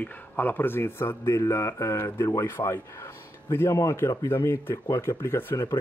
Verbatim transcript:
alla presenza del, eh, del wifi. Vediamo anche rapidamente qualche applicazione